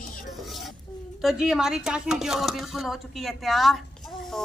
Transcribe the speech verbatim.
तो जी हमारी चाशनी जो वो बिल्कुल हो चुकी है तैयार।